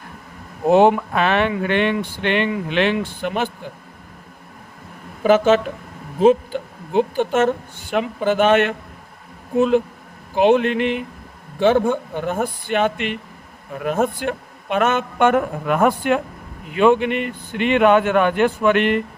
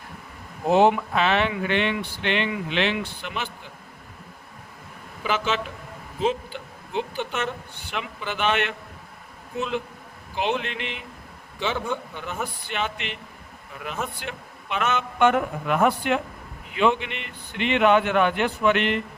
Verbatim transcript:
ओम ऐं ह्रीं श्रीं ह्लीं समस्त प्रकट गुप्त गुप्ततर संप्रदाय कुल कौलिनी गर्भ रहस्याति रहस्य परापर रहस्य योगिनी श्री राजराजेश्वरी